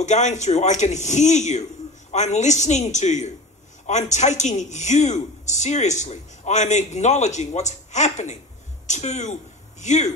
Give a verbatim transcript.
going through, I can hear you. I'm listening to you. I'm taking you seriously. I'm acknowledging what's happening to you.